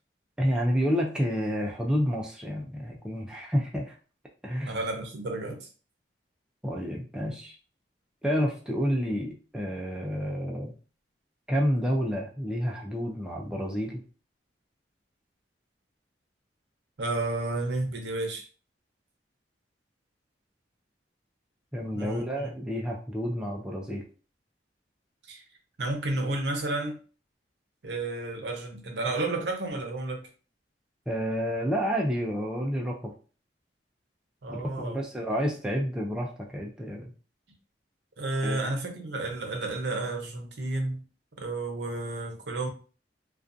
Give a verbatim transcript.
يعني بيقول لك آه، حدود مصر يعني هيكون. لا لا، مش الدرجات. طيب ماشي. تعرف تقول لي آه كم دولة ليها حدود مع البرازيل؟ آه نهبط يا باشا. كم دولة مم. ليها حدود مع البرازيل؟ احنا ممكن نقول مثلا آه الأرجنتين. انا اقول لك رقم ولا اقول لك؟ آه لا عادي، قول لي الرقم. الرقم اه. بس لو عايز تعد براحتك عد يعني. آه، انا فاكر ال- ال- ال- الارجنتين آه، وكولومبيا.